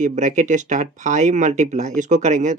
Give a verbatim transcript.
ये bracket start five multiply इसको करेंगे